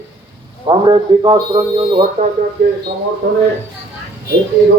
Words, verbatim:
comrade Bikash Ranjan ভট্টাচার্যের সমর্থনে